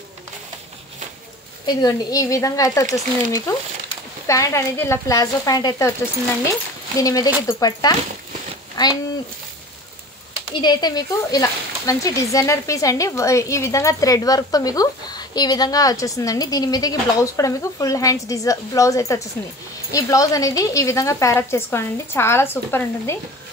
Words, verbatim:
ఇదిగోండి ఈ విధంగా అయితే వచ్చేస్తుంది మీకు ప్యాంట్ అనేది ఇలా ప్లాజో ప్యాంట్ అయితే వచ్చేస్తుందండి దీని మీదకి దుపట్టా అండ్ ఇదైతే మీకు ఇలా మంచి డిజైనర్ పీస్ అండి ఈ విధంగా థ్రెడ్ వర్క్తో మీకు ఈ విధంగా వచ్చేస్తుందండి దీని మీదకి బ్లౌజ్ కూడా మీకు ఫుల్ హ్యాండ్స్ డిజైన్ బ్లౌజ్ అయితే వచ్చేస్తుంది ఈ బ్లౌజ్ అనేది ఈ విధంగా ప్యారప్ చేసుకోండి చాలా సూపర్ ఉంటుంది